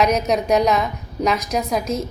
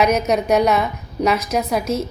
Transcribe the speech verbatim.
कार्यकर्त्याला नाश्त्यासाठी